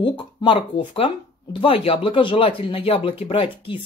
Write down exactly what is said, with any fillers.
лук, морковка, два яблока. Желательно яблоки брать кислые.